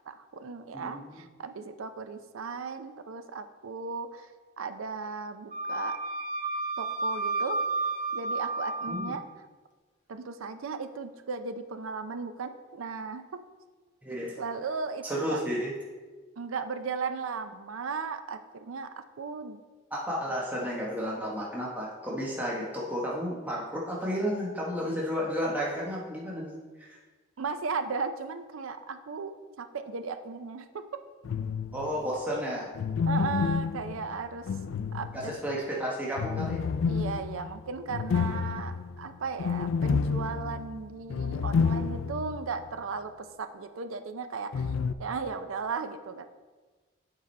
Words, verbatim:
tahun ya. Mhm. Habis itu aku resign, terus aku ada buka toko gitu, jadi aku adminnya. Mmm. Tentu saja itu juga jadi pengalaman bukan? Nah, Iya, lalu itu seru nggak sih. nggak berjalan lama, akhirnya aku Apa alasannya nggak bertahan lama? Kenapa? Kok bisa gitu? Toko kamu bangkrut apa gimana? Kamu nggak bisa jual jualan dagang apa gimana? masih ada, cuman kayak aku capek jadi adminnya. Oh, bosen ya? Heeh, kayak harus Nggak update. sesuai ekspektasi kamu kali? Iya iya, mungkin karena apa ya, penjualan di online itu nggak terlalu pesat gitu, jadinya kayak, ya ya udahlah gitu kan.